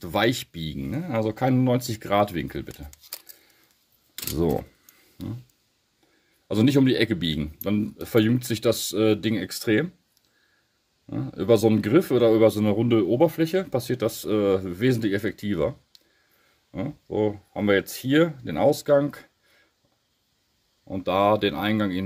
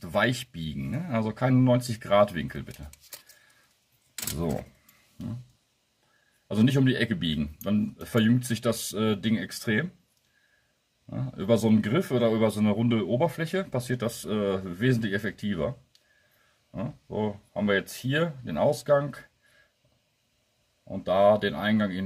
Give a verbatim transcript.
weich biegen, ne? Also keine neunzig Grad Winkel bitte. So. Also nicht um die Ecke biegen, dann verjüngt sich das äh, Ding extrem. Ja, über so einen Griff oder über so eine runde Oberfläche passiert das äh, wesentlich effektiver. Ja, so haben wir jetzt hier den Ausgang und da den Eingang in